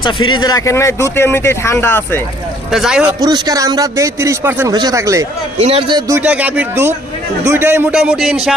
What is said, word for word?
আচ্ছা ফ্রিজে রাখেন নাই, দুধ এমনিতেই ঠান্ডা আছে। তা যাই হোক, পুরস্কার আমরা দেই তিরিশ পার্সেন্ট ভেসে থাকলে। ইনার যে দুইটা গাভীর দুধ দুইটাই মোটামুটি ইনশাআল্লাহ